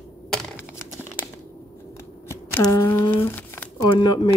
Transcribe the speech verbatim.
Uh, or not maybe.